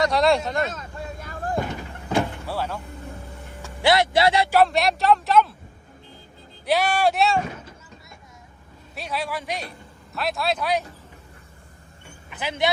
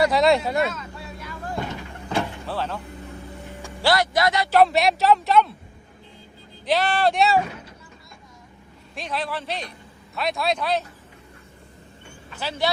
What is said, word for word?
ถ่ายเลยถ่ายเลยไม่ไหวเนาะเดี๋ยวเดี๋ยวเดี๋ยวจมแผมจมจมเดี๋ยวเดี๋ยวพี่ถอยก่อนพี่ถอยถอยถอยเส้นเดียว